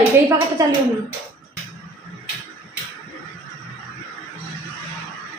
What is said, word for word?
এই পাখাটা চালিও না।